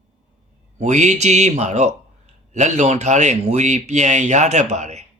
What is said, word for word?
ငွေကြီးမှာတော့လက်လွန်ထားတဲ့ငွေတွေပြန်ရတတ်ပါတယ်